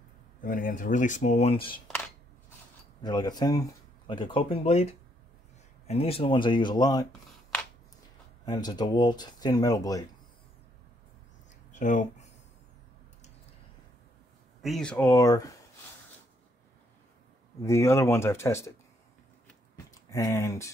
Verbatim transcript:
And then again, the really small ones, they're like a thin, like a coping blade. And these are the ones I use a lot. And it's a DeWalt thin metal blade. So these are the other ones I've tested. And